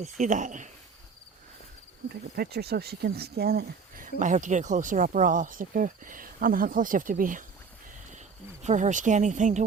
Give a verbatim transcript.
See that? I'll take a picture so she can scan it. Might have to get closer up or I'll stick her. I don't know how close you have to be for her scanning thing to